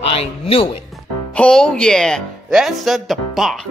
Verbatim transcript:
I knew it. Oh yeah, that's a debacle.